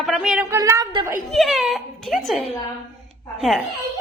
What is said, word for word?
তারপর আমি এরকম লাভ দেবো, ইয়ে, ঠিক আছে? হ্যাঁ।